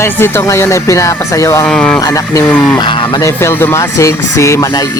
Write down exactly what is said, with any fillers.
Guys, dito ngayon ay pinapasayaw ang anak ni uh, Manay Fel Dumasig, si Manay